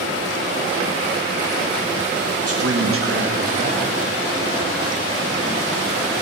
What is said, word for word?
Strange crap.